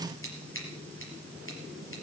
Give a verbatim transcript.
(no speech)